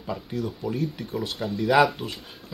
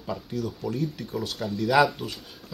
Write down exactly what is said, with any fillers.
partidos políticos, los candidatos,